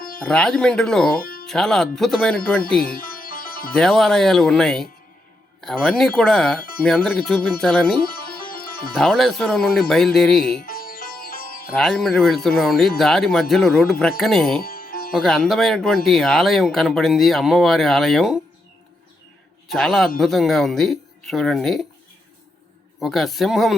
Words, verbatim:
రాజమండ్రిలో చాలా అద్భుతమైనటువంటి దేవాలయాలు ఉన్నాయి. అవన్నీ కూడా మీ అందరికీ చూపించాలని ధవళేశ్వరం నుండి బయలుదేరి రాజమండ్రి వెళుతున్నామండి. దారి మధ్యలో రోడ్డు ప్రక్కనే ఒక అందమైనటువంటి ఆలయం కనపడింది, అమ్మవారి ఆలయం. చాలా అద్భుతంగా ఉంది చూడండి. ఒక సింహం